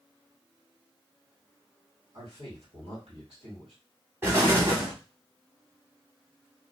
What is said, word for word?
Our faith will not be extinguished.